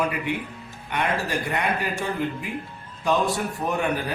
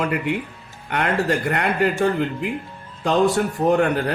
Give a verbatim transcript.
quantity and the grand total will be one thousand four hundred